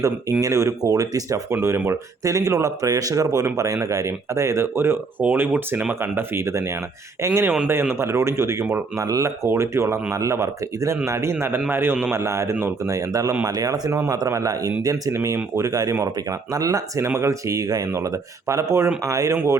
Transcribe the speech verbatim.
ഇങ്ങനെ ഒരു quality stuff കൊണ്ടുവരുമ്പോൾ തെലുങ്കിലുള്ള പ്രേക്ഷകർ പോലും പറയുന്ന കാര്യം, അതായത് ഒരു ഹോളിവുഡ് സിനിമ കണ്ട ഫീല് തന്നെയാണ്. എങ്ങനെയുണ്ട് എന്ന് പലരോടും ചോദിക്കുമ്പോൾ നല്ല ക്വാളിറ്റിയുള്ള നല്ല വർക്ക്. ഇതിലെ നടി നടന്മാരെ ഒന്നുമല്ല ആരും നോക്കുന്നത്. എന്തായാലും മലയാള സിനിമ മാത്രമല്ല ഇന്ത്യൻ സിനിമയും ഒരു കാര്യം ഉറപ്പിക്കണം, നല്ല സിനിമകൾ ചെയ്യുക എന്നുള്ളത്. പലപ്പോഴും ആയിരം കോടി